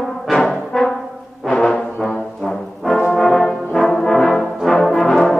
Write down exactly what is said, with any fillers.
(no speech)